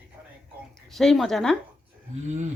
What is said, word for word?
সেই মজা না? হুম।